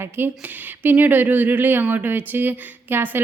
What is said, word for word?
ആക്കി. പിന്നീട് ഒരു ഉരുളി അങ്ങോട്ട് വെച്ച് ഗ്യാസിൽ